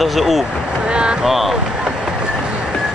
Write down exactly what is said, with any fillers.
都是雾。对啊。哦。